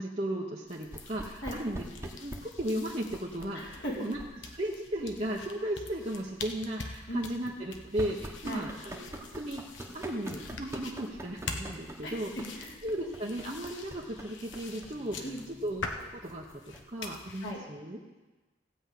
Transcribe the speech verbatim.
取ろうとしたりとか、はい、なんですポジティブ読まないってことはそれ自体が存在自体がもう自然な感じになってるので、まあ本当にある意味本当に空気感なんですけど、そうですかね、あんまり長く続けているとちょっとそういうことがあったとかありますよね。はい。